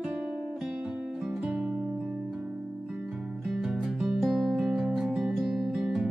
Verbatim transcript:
(no speech)